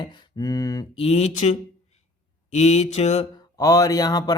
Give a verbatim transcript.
each each और यहाँ पर